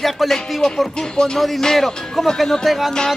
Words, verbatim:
Ya colectivo por cupo, no dinero. Como que no te ganas